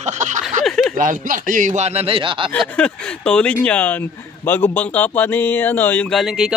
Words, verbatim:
Lalo na kayo, iwanan na yan. Tolin yan. Bagong bangka pa ni ano, yung galing kay